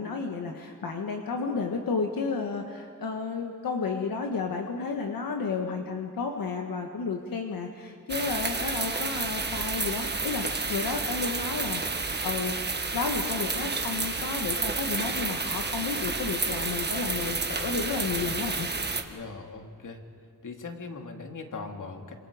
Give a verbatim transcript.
Nói như vậy là bạn đang có vấn đề với tôi chứ, ờ, ờ, công việc gì đó giờ bạn cũng thấy là nó đều hoàn thành tốt mà và cũng được khen mà, chứ, ơ, nó đâu có, ơ, sai gì đâu. Ý là người đó sẽ luôn nói là "Ừ, đó thì công việc đó không có bị sai sót gì hết", nhưng mà họ không biết được cái việc là mình phải là người sửa đi rất là nhiều lần á bạn. Rồi, ô Thì sau khi mà mình đã nghe toàn bộ cả